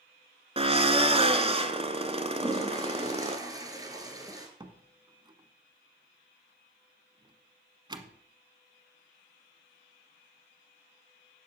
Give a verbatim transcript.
(no speech)